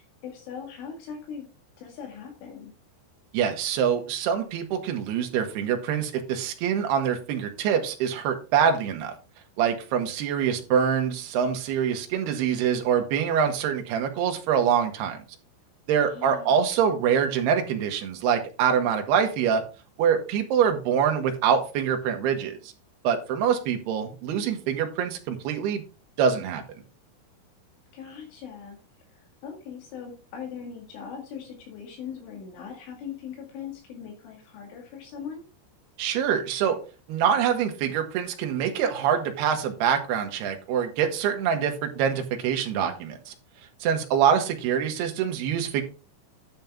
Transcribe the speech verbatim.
If so, how exactly does that happen? Yes, so some people can lose their fingerprints if the skin on their fingertips is hurt badly enough, like from serious burns, some serious skin diseases, or being around certain chemicals for a long times. There are Oh, also rare genetic conditions like adermatoglyphia, where people are born without fingerprint ridges. But for most people, losing fingerprints completely doesn't happen. gotcha. Okay, so are there any jobs or situations where not having fingerprints could make life harder for someone? Sure. So, not having fingerprints can make it hard to pass a background check or get certain identif- identification documents. Since a lot of security systems use